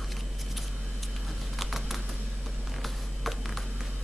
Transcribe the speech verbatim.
(no speech)